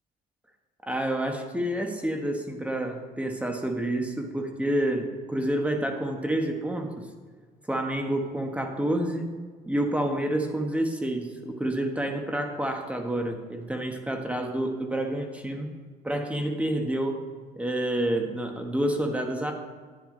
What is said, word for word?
Ah, eu acho que é cedo, assim, para pensar sobre isso, porque o Cruzeiro vai estar com treze pontos, Flamengo com quatorze e o Palmeiras com dezesseis. O Cruzeiro está indo para quarto agora. Ele também fica atrás do, do Bragantino, para quem ele perdeu é, na- duas rodadas atrás.